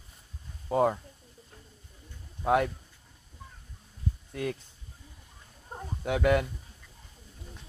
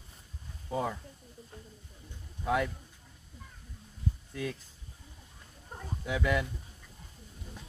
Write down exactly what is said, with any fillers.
four, five, six, seven,